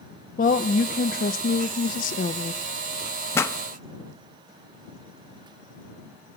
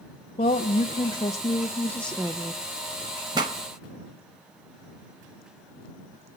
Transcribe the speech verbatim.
Well, you can trust me with you disabled.